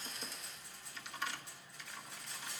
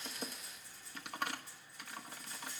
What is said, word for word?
(no speech)